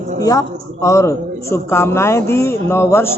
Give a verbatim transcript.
किया और शुभकामनाएं दी। नौ वर्ष